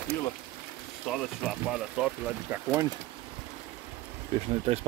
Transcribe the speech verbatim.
Fila, sola chilapada top lá de Caconde. Peixe está